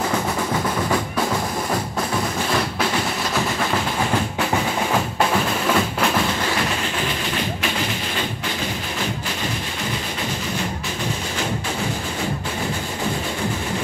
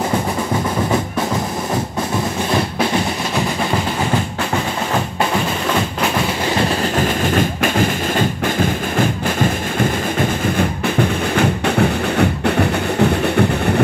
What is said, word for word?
(no speech)